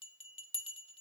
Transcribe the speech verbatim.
(no speech)